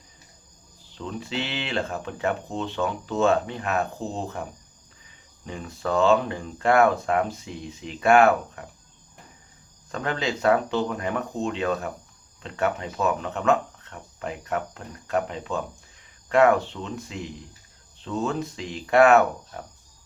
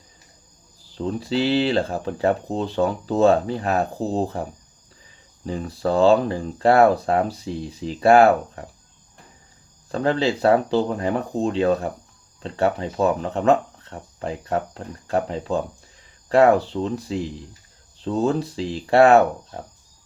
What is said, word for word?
ศูนย์สี่แหละครับเพิ่นจับคู่สองตัวมีห้าคู่ครับหนึ่งสองหนึ่งเก้าสามสี่สี่เก้าครับสำหรับเลขสามตัวเพิ่นให้มาคู่เดียวครับเพิ่นกลับให้พร้อมเนาะครับเนาะครับไปครับเพิ่นกลับให้พร้อมเก้าศูนย์สี่ ศูนย์สี่เก้าครับ